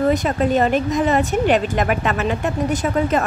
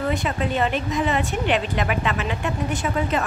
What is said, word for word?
সকলেই অনেক ভালো আছেন। র্যাবিট লাভার তামান্নাতে আপনাদের সকলকে